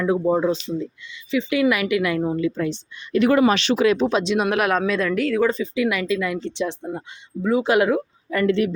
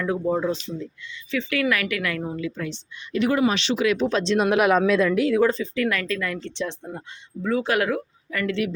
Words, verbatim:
And border వస్తుంది. Fifteen ninety nine only price. ఇది కూడా మష్రూ క్రేపు పద్దెనిమిది వందలు అలా అమ్మేదండి. ఇది కూడా ఫిఫ్టీన్ నైంటీ నైన్కి ఇచ్చేస్తున్నా. బ్లూ కలరు అండ్ ఇది